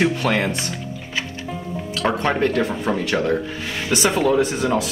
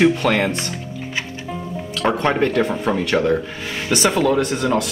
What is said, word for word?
two plants are quite a bit different from each other. The cephalotus is an